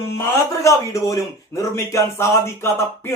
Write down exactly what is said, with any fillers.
മാതൃകാ വീട് പോലും നിർമ്മിക്കാൻ സാധിക്കാത്ത